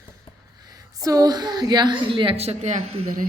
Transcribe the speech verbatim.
So yeah ಇಲ್ಲಿ ಅಕ್ಷತೆ ಹಾಕ್ತಿದ್ದಾರೆ.